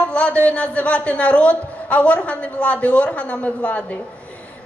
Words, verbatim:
Владою називати народ, а органи влади органами влади.